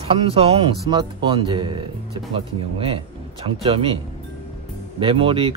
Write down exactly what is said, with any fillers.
삼성 스마트폰 이제 제품 같은 경우에 장점이 메모리